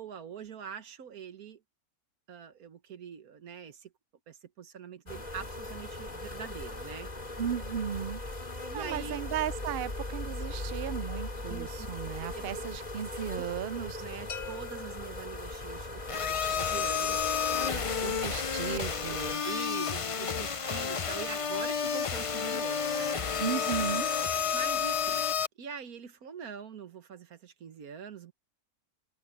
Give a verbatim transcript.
hoje eu acho ele, uh, o que ele, né, esse, esse posicionamento dele absolutamente verdadeiro, né? Uhum. Não, mas ainda essa época ainda existia muito isso, né? A festa de quinze anos, né? Todas as minhas amigas tinham tido vestido, e aí ele falou, não, não vou fazer festa de quinze anos.